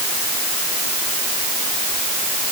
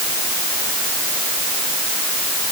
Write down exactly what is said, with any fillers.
(no speech)